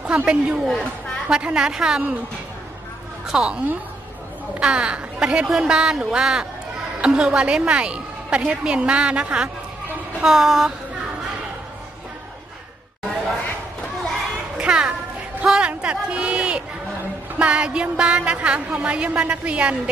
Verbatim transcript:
ความเป็นอยู่วัฒนธรรมของอ่าประเทศเพื่อนบ้านหรือว่าอำเภอวาเล่ใหม่ประเทศเมียนมานะคะพอค่ะพอหลังจากที่มาเยี่ยมบ้านนะคะพอมาเยี่ยมบ้านนักเรียน